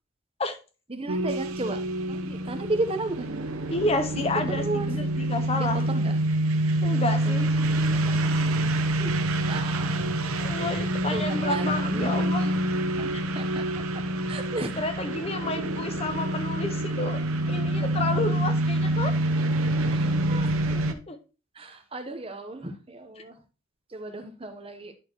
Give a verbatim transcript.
Jadi lantai kan coba. Tanah jadi tanah bukan? Iya sih, ada sih bener sih, nggak salah. Dia kotor nggak? Enggak sih. Wah, pertanyaan pertama, ya Allah. Ternyata gini yang main kuis sama penulis itu, ininya terlalu luas kayaknya kan? Aduh ya Allah, ya Allah. Coba dong kamu lagi.